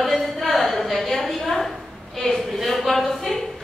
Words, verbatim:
de entrada de los de aquí arriba es primero el cuarto C,